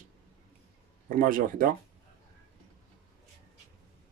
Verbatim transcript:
برمجه وحده